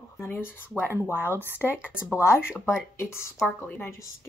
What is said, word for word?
Then I use this Wet n Wild stick. It's a blush, but it's sparkly and I just